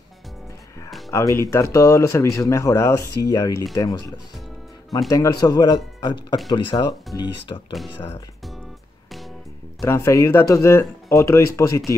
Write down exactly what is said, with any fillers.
Habilitar todos los servicios mejorados, sí, habilitémoslos. Mantenga el software actualizado, listo, actualizar. Transferir datos de otro dispositivo.